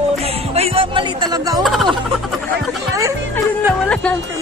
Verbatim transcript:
Ay, mali talaga ako. Ayun na, wala na.